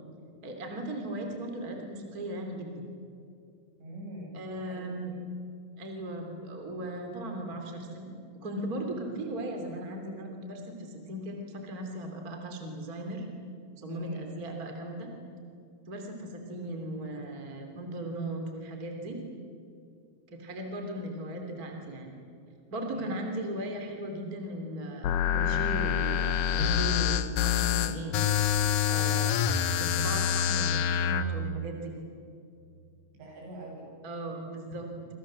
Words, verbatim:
عامة هواياتي برضو الآلات الموسيقية يعني جدا. امم حلو ده. آم، ايوه، وطبعا ما بعرفش ارسم. كنت برضو كان في هوايه زمان عندي ان انا كنت برسم في الستين كده، كنت فاكره نفسي هبقى بقى فاشن ديزاينر، مصممه امم ازياء بقى جامده. كنت برسم فساتين وبنطلونات والحاجات دي، كانت حاجات برضو من الهوايات بتاعتي يعني. برضو كان امم عندي هوايه حلوه جدا، ال- الكروشيه والتطريز ومعرفش اسمه ايه. آه كنت بعرف اعمل شنط والحاجات دي. ده حلو قوي. اه بالظبط.